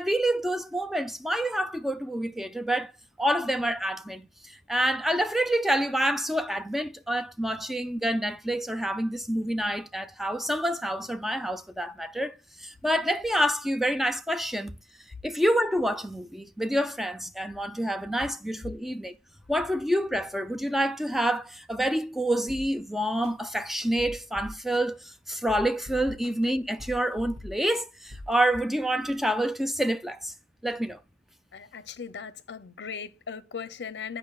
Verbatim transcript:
relive those moments, why you have to go to movie theater. But all of them are adamant, and I'll definitely tell you why I'm so adamant at watching uh, Netflix or having this movie night at house, someone's house or my house for that matter. But let me ask you a very nice question. If you were to watch a movie with your friends and want to have a nice beautiful evening, what would you prefer? Would you like to have a very cozy, warm, affectionate, fun filled, frolic filled evening at your own place? Or would you want to travel to Cineplex? Let me know. A- Actually, that's a great uh, question, and